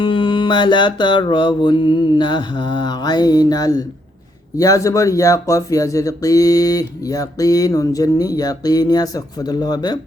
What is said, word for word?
লাতারাউন্নাহা আইনাল ইয়া জবর ইয়া কফ ইয়া জের কি ইয়াকিনুন জান্নি ইয়াকিনিয়া সকফদুল্লাহ হবে